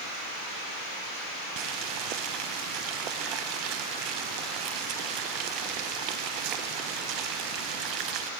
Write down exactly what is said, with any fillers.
(no speech)